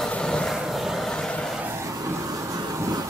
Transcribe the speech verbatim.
(no speech)